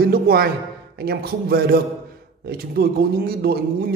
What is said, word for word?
bên nước ngoài anh em không về được. Đấy, chúng tôi có những cái đội ngũ